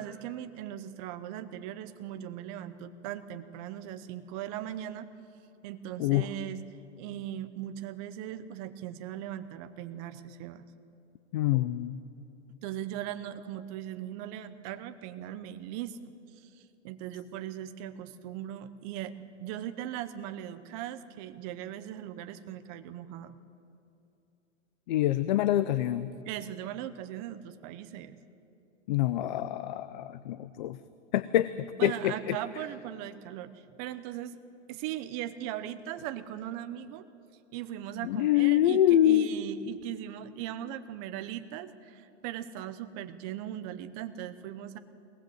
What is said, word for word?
Es que a mí en los trabajos anteriores, como yo me levanto tan temprano, o sea, cinco de la mañana, Uf, entonces eh, muchas veces, o sea, ¿quién se va a levantar a peinarse, Sebas? mm, Entonces yo ahora, no, como tú dices, no levantarme, peinarme y listo. Entonces yo por eso es que acostumbro, y eh, yo soy de las maleducadas que llega a veces a lugares con el cabello mojado. y eso es de mala educación. Eso es de mala educación en otros países. No, ah, no, pues. Bueno, acá por, por lo del calor. Pero entonces, sí, y, es, y ahorita salí con un amigo y fuimos a comer y, que, y, y quisimos, íbamos a comer alitas, pero estaba súper lleno de alitas, entonces fuimos a